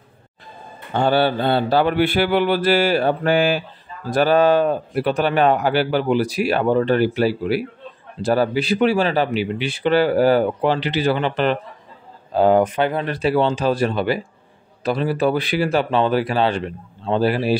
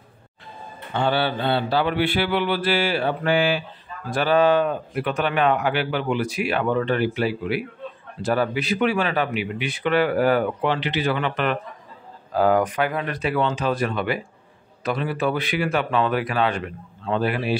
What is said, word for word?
আর আবার বিষয় বলবো যে আপনি যারা এই কথাটা আমি আগে একবার বলেছি, আবার ওটা রিপ্লাই করি, যারা বেশি পরিমাণে ডাব নেবেন, বিশেষ করে কোয়ান্টিটি যখন আপনার ফাইভ হান্ড্রেড থেকে ওয়ান থাউজেন্ড হবে, তখন কিন্তু অবশ্যই কিন্তু আপনি আমাদের এখানে আসবেন। আমাদের এখানে